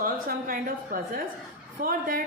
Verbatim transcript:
solve some kind of puzzles. For that